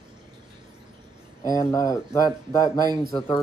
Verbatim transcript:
And uh, that, that means that they're